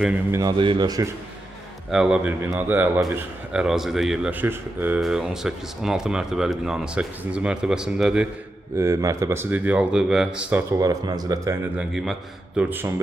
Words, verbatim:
Premium binada yerləşir. Əla bir binada, əla bir ərazidə yerləşir. on səkkiz on altı mərtəbəli binanın səkkizinci mərtəbəsindədir. Mərtəbəsi də idealdır və start olaraq mənzilə təyin edilən qiymət dörd yüz on beş